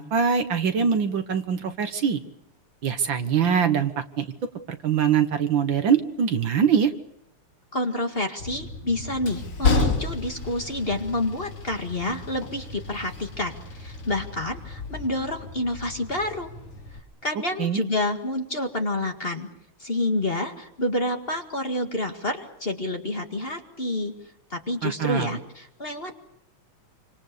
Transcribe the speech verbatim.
sampai akhirnya menimbulkan kontroversi. Biasanya dampaknya itu ke perkembangan tari modern itu gimana ya? Kontroversi bisa nih memicu diskusi dan membuat karya lebih diperhatikan, bahkan mendorong inovasi baru. Kadang Oke, juga muncul penolakan, sehingga beberapa koreografer jadi lebih hati-hati. Tapi justru ya, paham. lewat